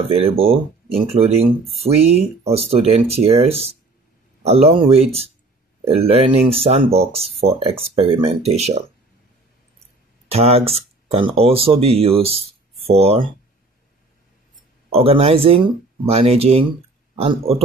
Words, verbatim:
available, including free or student tiers, along with a learning sandbox for experimentation. Tags can also be used for organizing, managing, and auto